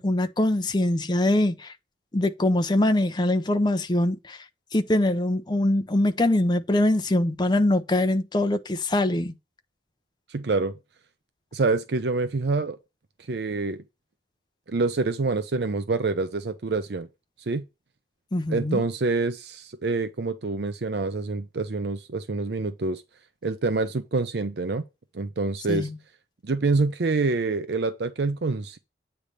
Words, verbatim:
una conciencia de, de cómo se maneja la información y tener un, un, un mecanismo de prevención para no caer en todo lo que sale. Sí, claro. Sabes que yo me he fijado que los seres humanos tenemos barreras de saturación, ¿sí? Ujú. Entonces, eh, como tú mencionabas hace, un- hace unos, hace unos minutos, el tema del subconsciente, ¿no? Entonces, Sí, yo pienso que el ataque al consciente